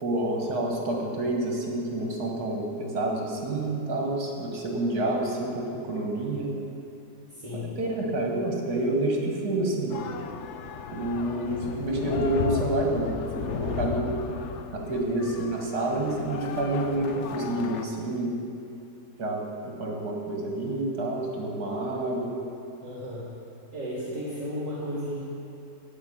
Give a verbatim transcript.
Pô, sei lá, os top trends, assim, que não são tão pesados assim e tal, notícia mundial, assim, um pouco de economia. Vale a Sim. pena, cara, eu gosto. Daí eu deixo de fundo, assim. Não, não fico mexendo no celular, não. Eu prefiro colocar na, na T V, assim, na sala e ficar vendo uns livros, assim. Já preparo alguma coisa ali e tal, tomo uma água. Aham. É, isso tem que ser uma coisa